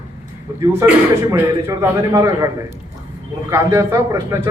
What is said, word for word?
दिवसा कशी मिळेल याच्यावर दादाने मार्ग काढलाय. म्हणून कांद्याचा प्रश्नाच्या